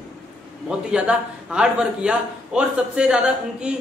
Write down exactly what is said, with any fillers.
बहुत ही ज्यादा hard work किया और सबसे ज्यादा उनकी